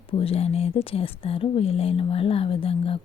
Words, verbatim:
పూజ అనేది చేస్తారు. వీలైన వాళ్ళు ఆ విధంగా